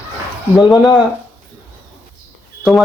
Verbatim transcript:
বলবো না তোমার